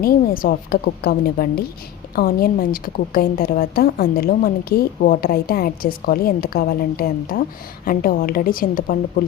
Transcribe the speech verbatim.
సాఫ్ట్గా కుక్ అవనివ్వండి. ఆనియన్ మంచిగా కుక్ అయిన తర్వాత అందులో మనకి వాటర్ అయితే యాడ్ చేసుకోవాలి, ఎంత కావాలంటే అంత. అంటే ఆల్రెడీ చింతపండు పులుసు